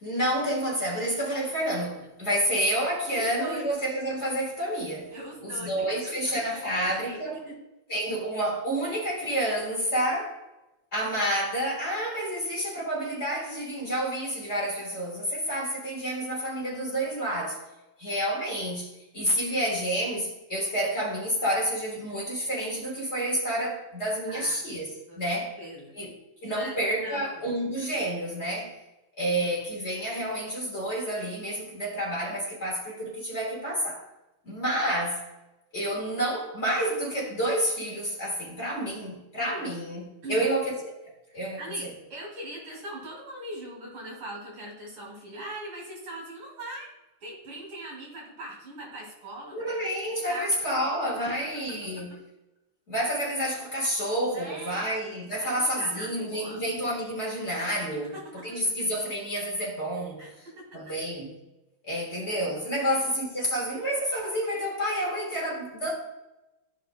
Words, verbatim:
Não tem condição, é por isso que eu falei para o Fernando, vai ser eu maquiando e você fazendo vasectomia. Os Nossa, que dois fechando a fábrica, tendo uma única criança amada. Ah, mas existe a probabilidade de vir. Já ouvi isso de várias pessoas. Você sabe, você tem gêmeos na família dos dois lados. Realmente. E se vier gêmeos, eu espero que a minha história seja muito diferente do que foi a história das minhas tias, né? Que, que não perca um dos gêmeos, né? É, que venha realmente os dois ali, mesmo que dê trabalho, mas que passe por tudo que tiver que passar. Mas eu não, mais do que dois filhos, assim, pra mim, pra mim, eu enlouqueci. Eu, enlouqueci. Eu queria ter só, todo mundo me julga quando eu falo que eu quero ter só um filho. Ah, ele vai ser sozinho, não vai. Tem primo, tem amigo, vai pro parquinho, vai pra escola. Exatamente, vai pra escola, vai... Vai fazer amizade com o cachorro, é. vai, vai falar sozinho, inventa um amigo imaginário. Um pouquinho de esquizofrenia às vezes é bom também. É, entendeu? Esse negócio assim de ser sozinho, vai ser sozinho, vai ter o pai e a mãe inteira dando